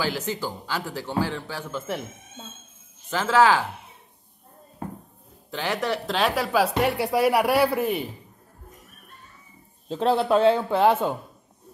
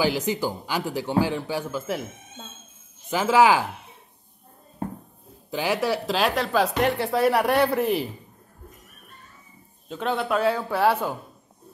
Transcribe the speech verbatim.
Bailecito, antes de comer el pedazo de pastel. Va. Sandra, tráete, tráete el pastel que está ahí en la refri. Yo creo que todavía hay un pedazo.